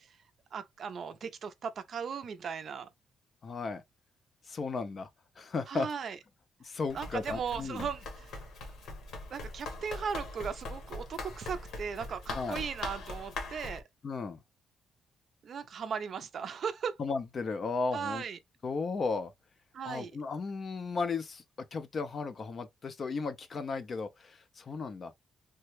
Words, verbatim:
ああの、敵と戦うみたいな。はい。そうなんだ。はい。なんかそっか、でも、その、うん。なんかキャプテンハルクがすごく男臭くて、なんかかっこはい。いいなと思ってうん。で、なんかハマりました。ハマってる。ああ、ほんはい。と。あ、はい。あんまり、すあ、キャプテンハルクハマった人、今聞かないけど、そうなんだ。